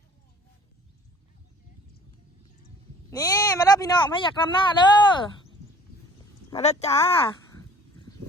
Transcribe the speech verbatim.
นี่มาเด้อพี่น้องพยักลำหน้าเด้อมาเด้อจ้า